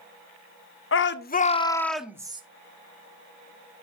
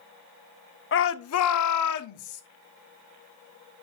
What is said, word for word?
Advance!